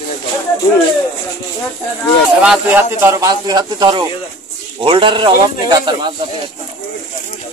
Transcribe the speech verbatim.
মাছ দুই হাতে ধরো, মাছ দুই হাতে ধরো, হোল্ডারের অভাব নেই কাতার মাছ।